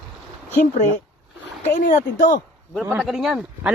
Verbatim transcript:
Siyempre, kainin natin to. Wala pa tagalin yan.